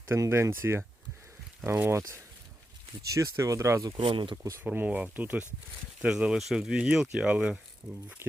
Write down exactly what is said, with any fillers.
тенденція. От. Відчистив одразу, крону таку сформував. Тут ось теж залишив дві гілки, але в